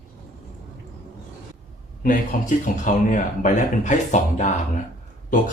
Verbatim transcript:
ในความคิดของเขาเนี่ยใบแรกเป็นไพ่สองดาบนะ